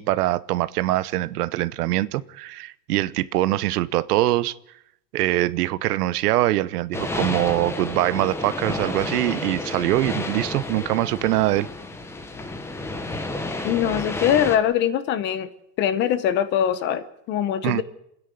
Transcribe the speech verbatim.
para tomar llamadas en el- durante el entrenamiento y el tipo nos insultó a todos, eh, dijo que renunciaba y al final dijo como goodbye motherfuckers, algo así, y salió y listo, nunca más supe nada de él. No, es que de verdad los gringos también creen merecerlo todo, ¿sabes? Como muchos Mm,